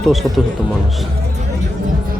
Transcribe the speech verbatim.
শত শত মানুষ।